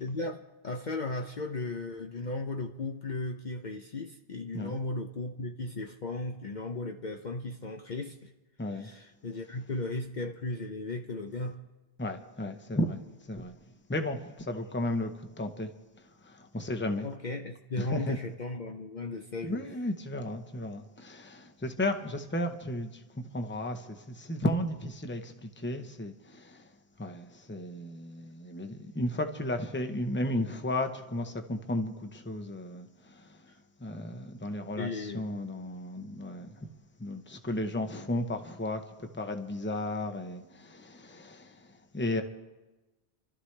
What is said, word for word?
C'est bien à faire le ratio de, du nombre de couples qui réussissent et du Ouais. nombre de couples qui s'effondrent, du nombre de personnes qui sont tristes. Ouais. Je dirais que le risque est plus élevé que le gain. Ouais, ouais, c'est vrai, c'est vrai. Mais bon, ça vaut quand même le coup de tenter. On sait jamais. Ok, espérons que je tombe amoureux de Oui, celle. oui, tu verras, tu verras. J'espère, j'espère, tu, tu comprendras. C'est c'est- c'est vraiment difficile à expliquer. C'est, ouais, c'est. Mais une fois que tu l'as fait, une- même une fois, tu commences à comprendre beaucoup de choses euh, euh, dans les Et relations, dans, ouais, dans ce que les gens font parfois, qui peut paraître bizarre et, et